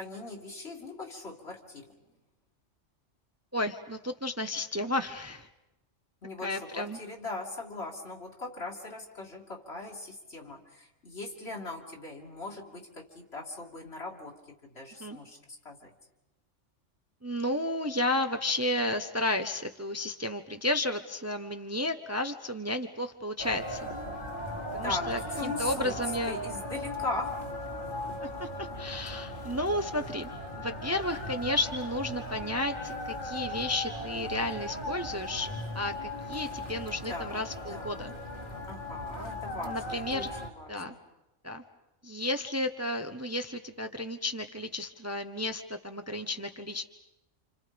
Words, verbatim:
хранение вещей в небольшой квартире? Ой, ну тут нужна система. В Такая небольшой прям. квартире, да, согласна. Вот как раз и расскажи, какая система. Есть ли она у тебя и, может быть, какие-то особые наработки ты даже Мгм. сможешь рассказать. Ну, я вообще стараюсь эту систему придерживаться. Мне кажется, у меня неплохо получается. Потому Так, что в чем каким-то суть образом я... издалека? Ну, смотри. Во-первых, конечно, нужно понять, какие вещи ты реально используешь, а какие тебе нужны там Так, раз в так. полгода. Ага, это важно, это Например, очень да, важно. да. Если это, ну, если у тебя ограниченное количество места, там ограниченное количество